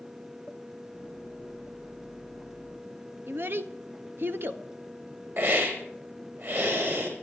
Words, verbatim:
You ready? Here we go.